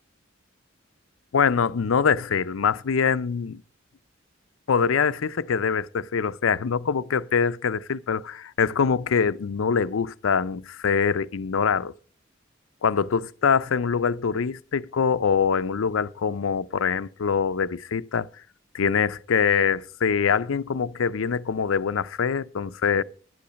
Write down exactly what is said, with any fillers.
Bueno, no decir, más bien podría decirse que debes decir, o sea, no como que tienes que decir, pero es como que no le gustan ser ignorados. Cuando tú estás en un lugar turístico o en un lugar como, por ejemplo, de visita, tienes que, si alguien como que viene como de buena fe, entonces